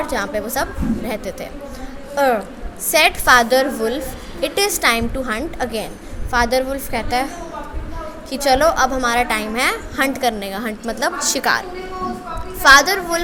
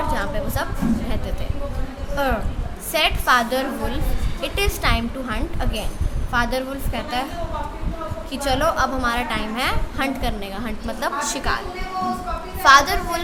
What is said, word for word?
जहाँ पे वो सब रहते थे। A set father wolf it is time to Hunt again. Father wolf कहता है कि चलो अब हमारा टाइम है हंट करने का। हंट मतलब शिकार। Father wolf